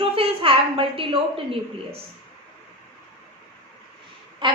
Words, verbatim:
Neutrophils have multilobed nucleus.